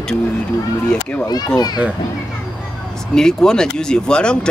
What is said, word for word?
tu mliekewa huko. Eh. Nilikuona juzi. Voilà